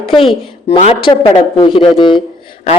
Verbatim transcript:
வாழ்க்கை மாற்றப்பட போகிறது.